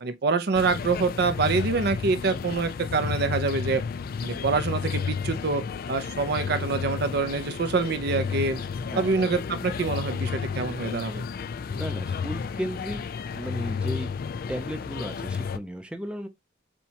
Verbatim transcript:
মানে পড়াশোনার আগ্রহটা বাড়িয়ে দিবে নাকি এটা কোনো একটা কারণে দেখা যাবে যে মানে পড়াশোনা থেকে বিচ্যুত আ সময় কাটানো যেমনটা ধরেন এই যে সোশ্যাল মিডিয়া গেমস বা বিভিন্ন ক্ষেত্রে আপনার কি মনে হয় বিষয়টা কেমন হয়ে দাঁড়াবে? না, না স্কুল কেন্দ্রিক মানে যেই ট্যাবলেট গুলো আছে শিক্ষণীয় সেগুলোর